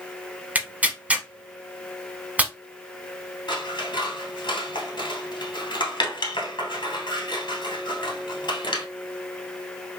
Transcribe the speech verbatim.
(no speech)